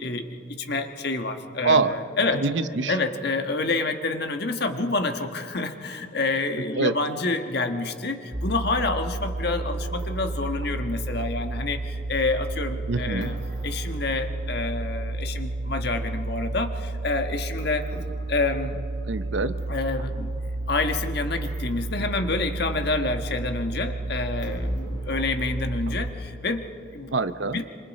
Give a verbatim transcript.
İii, içme şeyi var. A! Eee, evet, İlginçmiş. evet, eee, öğle yemeklerinden önce mesela bu bana çok, eee, Evet. yabancı gelmişti. Buna hâlâ alışmak biraz alışmakta biraz zorlanıyorum mesela yani. Hani, eee, atıyorum, Hı hı. eee, eşimle, eee, eşim Macar benim bu arada. Eee, eşimle, emm, Ne güzel. eee, ailesinin yanına gittiğimizde hemen böyle ikram ederler şeyden önce, eee, öğle yemeğinden önce ve Harika. bir